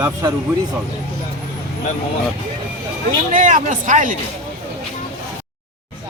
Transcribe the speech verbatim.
ব্যবসার উপরই চলে। এমনি আপনার ছাই নেবে